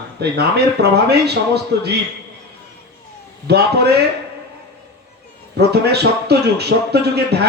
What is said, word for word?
তাই নামের প্রভাবেই সমস্ত জীব। দ্বাপরে প্রথমে সত্যযুগ, সত্যযুগে ধ্যান